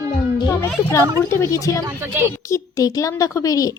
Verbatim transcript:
মন্দির আমরা একটু গ্রাম ঘুরতে বেরিয়েছিলাম, কি দেখলাম দেখো বেরিয়ে,